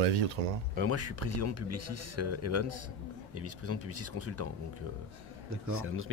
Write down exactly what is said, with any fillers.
la vie autrement. euh, Moi je suis président de Publicis euh, Evans et vice-président de Publicis Consultant, donc euh, c'est un autre